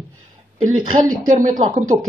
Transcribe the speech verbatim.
اللي تخلي الترم يطلع قيمته